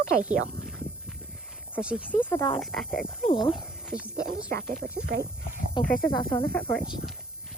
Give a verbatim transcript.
Okay, heel. So she sees the dogs back there cleaning, so she's getting distracted, which is great. And Chris is also on the front porch.